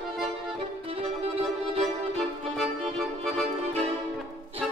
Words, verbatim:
(no speech)